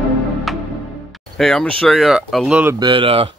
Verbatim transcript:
Hey, I'm gonna show you a little bit uh,